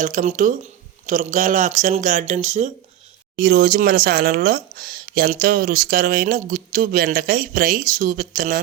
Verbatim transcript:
Welcome to Durga lakhs and gardens. ఈరోజు మన ఛానల్లో ఎంతో రుచికరమైన గుత్తు బెండకాయ ఫ్రై చూపిస్తున్నాను.